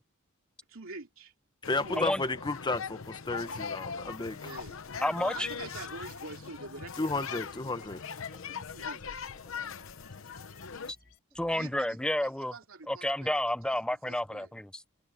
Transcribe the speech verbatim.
two H. So yeah, put that for the group chat for posterity now. I beg. How much? two hundred, two hundred. two hundred, yeah, well. Okay, I'm down, I'm down. Mark me down for that, please.